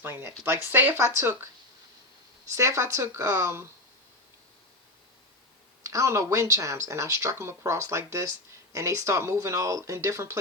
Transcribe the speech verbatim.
explain that. Like say if I took, say if I took, um, I don't know, wind chimes, and I struck them across like this, and they start moving all in different places.